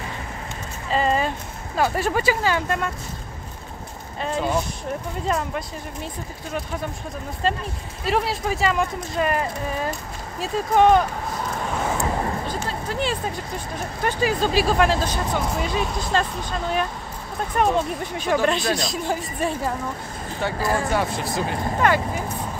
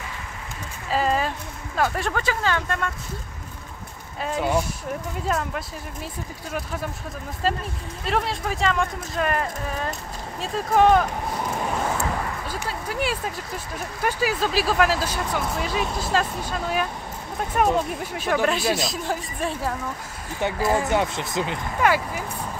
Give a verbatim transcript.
E, no, także pociągnęłam temat. E, już powiedziałam właśnie, że w miejscu tych, którzy odchodzą, przychodzą następni. I również powiedziałam o tym, że e, nie tylko, że to, to nie jest tak, że ktoś, że ktoś tu jest zobligowany do szacunku. Jeżeli ktoś nas nie szanuje, to tak samo to, moglibyśmy się obrazić. Do widzenia. No, widzenia no. I tak było od zawsze w sumie. Tak, więc